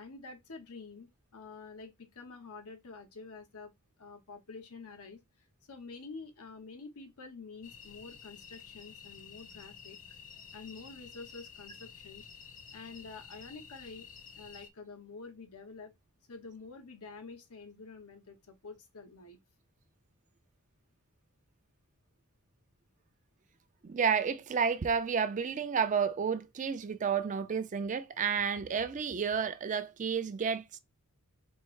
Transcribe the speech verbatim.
And that's a dream uh, like become a harder to achieve as the uh, population arise. So many uh, many people means more constructions and more traffic and more resources consumptions. And uh, ironically, uh, like uh, the more we develop, so the more we damage the environment that supports the life. Yeah, it's like uh, we are building our own cage without noticing it, and every year the cage gets